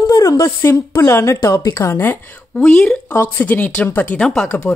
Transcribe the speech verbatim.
ரொம்ப ரொம்ப சிம்பிளான டாபிக்கான உயிர் ஆக்சிஜனேற்றம் பற்றி தான் பார்க்க போகிறோம்.